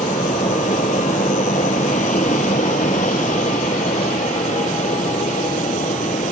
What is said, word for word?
(no speech)